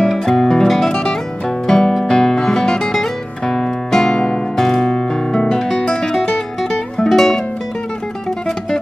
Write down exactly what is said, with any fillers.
(no speech)